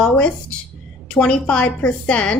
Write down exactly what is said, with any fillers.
lowest twenty-five percent